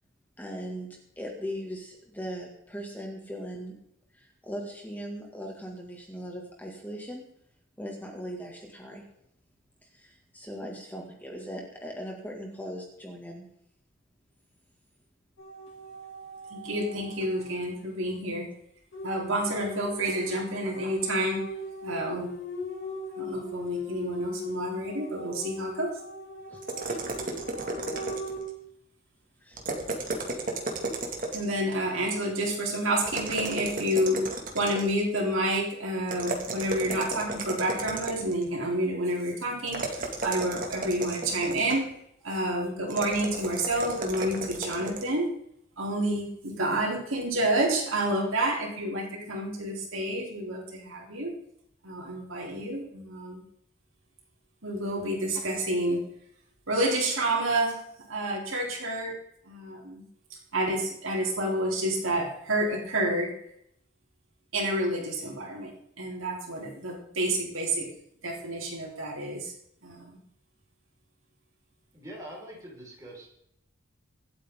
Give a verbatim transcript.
and it leaves the person feeling a lot of shame, a lot of condemnation, a lot of isolation, when it's not really theirs to carry. So I just felt like it was a, an important cause to join in. Thank you. Thank you again for being here. Uh, Bondservant, feel free to jump in at any time. Um, I don't know if we'll make anyone else a moderator, but we'll see how it goes. And then uh, Angela, just for some housekeeping, if you want to mute the mic uh, whenever you're not talking for background noise, and then you can unmute it whenever you're talking, uh, wherever you want to chime in. Um, good morning to Marcelo. Good morning to Jonathan. Only God can judge. I love that. If you'd like to come to the stage, we'd love to have you. I'll invite you. Um, we will be discussing religious trauma, uh, church hurt. Um, at its at its level, it's just that hurt occurred in a religious environment, and that's what it, the basic basic definition of that is. Um, yeah, I'd like to discuss